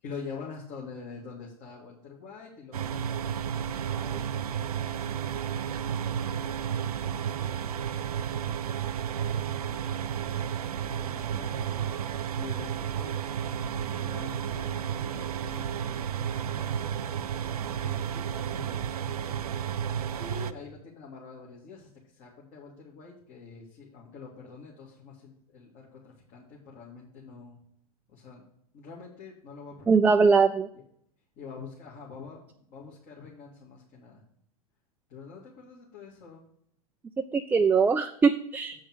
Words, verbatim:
Y lo llevan hasta donde, donde está Walter White y lo... amarrado varios días hasta que se da cuenta de Walter White que sí, aunque lo perdone de todas formas el, el narcotraficante, pues realmente no, o sea, realmente no lo va a perdonar. Va a hablar. Y, y va a buscar, ajá, va, va, va a buscar venganza más que nada. ¿De verdad no te acuerdas de todo eso? Fíjate que no.